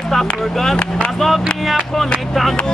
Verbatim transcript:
Está forgando, as novinhas comentando.